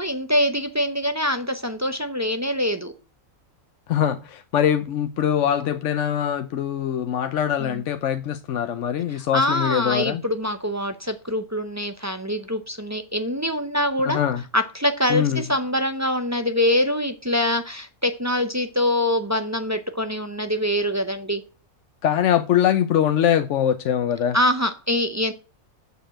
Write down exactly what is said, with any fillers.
ఇంత ఎదిగిపోయింది గానీ, అంత సంతోషం లేనే లేదు. అహా! మరి ఇప్పుడు వాళ్ళతో ఎప్పుడైనా ఇప్పుడు హ్మ్. మాట్లాడాలంటే ప్రయత్నిస్తున్నారా మరి ఈ ఆ! సోషల్ మీడియా ద్వారా? ఇప్పుడు మాకు వాట్సాప్ గ్రూప్‌లున్నాయి, ఫ్యామిలీ గ్రూప్స్ ఉన్నాయి. ఎన్ని ఉన్నా గూడా ఆహా! అట్లా హ్మ్. కలిసి సంబరంగా ఉన్నది వేరు. ఇట్లా టెక్నాలజీతో బంధం పెట్టుకొని ఉన్నది వేరు గదండీ! కానీ అప్పుడులాగా ఇప్పుడు ఉండలేకపోవచ్చేమో గదా! ఆహా! ఈ ఎ